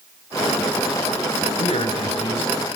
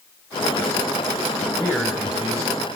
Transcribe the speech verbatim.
We are confused.